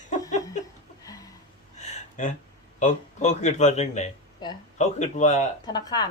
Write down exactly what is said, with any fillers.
เขาเขาคิดว่าจังไหนเขาคิดว่าธนาคาร